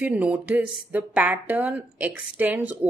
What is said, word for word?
if you notice, the pattern extends